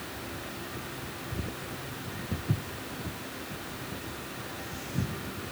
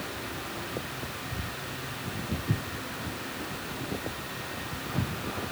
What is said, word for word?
(no speech)